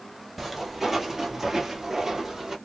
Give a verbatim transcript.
(no speech)